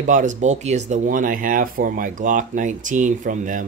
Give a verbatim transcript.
About as bulky as the one I have for my Glock nineteen from them.